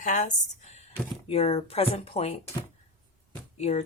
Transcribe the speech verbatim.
past, your present point, your